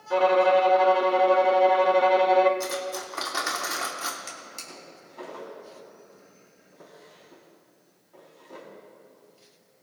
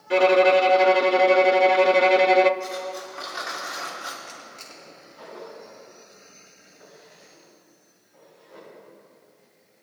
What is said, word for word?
(no speech)